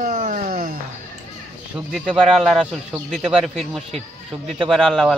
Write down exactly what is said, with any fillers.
সুখ দিতে পারে আল্লাহ রাসূল, সুখ দিতে পারে পীর মুর্শিদ, সুখ দিতে পারে আল্লাহ।